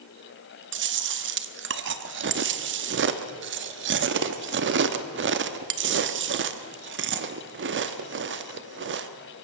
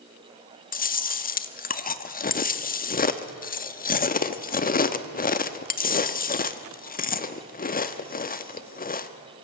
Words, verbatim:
(no speech)